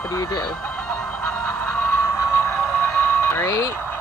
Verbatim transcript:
What do you do? All right.